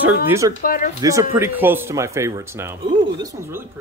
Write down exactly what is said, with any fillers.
These are these are, these are pretty close to my favorites now. Ooh, this one's really pretty.